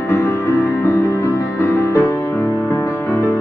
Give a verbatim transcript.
(no speech)